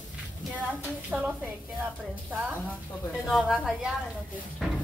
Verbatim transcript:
Queda así, solo se queda prensada. Ajá, que no agarra llave, no sé.